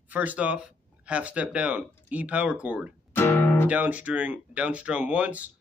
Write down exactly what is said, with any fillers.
First off, half step down, E power chord. Down string, down strum once,